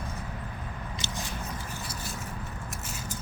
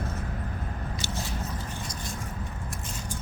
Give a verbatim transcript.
(no speech)